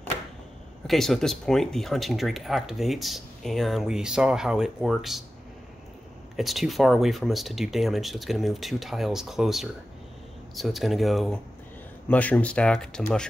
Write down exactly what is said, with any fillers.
Okay, so at this point the hunting drake activates, and we saw how it works. It's too far away from us to do damage, so it's going to move two tiles closer. So it's going to go mushroom stack to mushroom